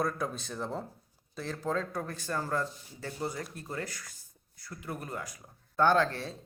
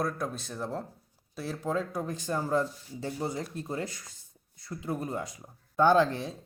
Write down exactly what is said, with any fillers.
পরের টপিকসে যাব। তো এর পরের টপিকসে আমরা দেখব যে কি করে সূত্রগুলো আসলো। তার আগে